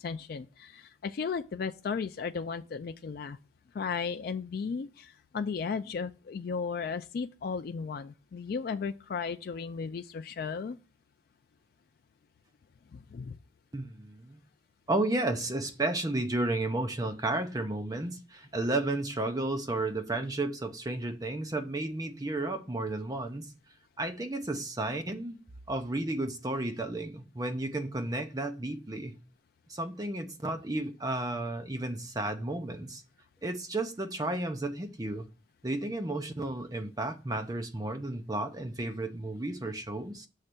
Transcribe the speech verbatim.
tension. I feel like the best stories are the ones that make you laugh, cry, and be on the edge of your uh, seat all in one. Do you ever cry during movies or show? Oh, yes, especially during emotional character moments. Eleven struggles or the friendships of Stranger Things have made me tear up more than once. I think it's a sign of really good storytelling when you can connect that deeply. Something it's not ev- uh, even sad moments, it's just the triumphs that hit you. Do you think emotional impact matters more than plot in favorite movies or shows?